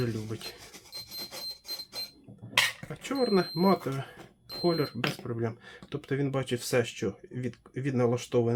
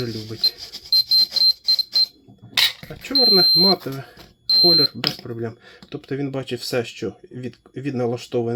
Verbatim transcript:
любить. А чорне, матове, колір без проблем. Тобто він бачить все, що від, від налаштоване